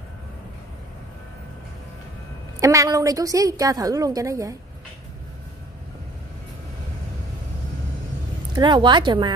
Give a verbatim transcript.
Em ăn luôn đi chút xíu cho thử luôn cho nó dễ. Đó là quá trời màu.